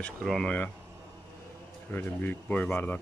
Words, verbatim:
Krono'ya şöyle büyük boy bardak